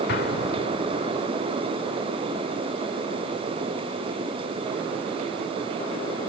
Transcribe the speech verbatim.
(no speech)